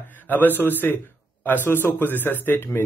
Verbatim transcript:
abasoose asoose okozesa statement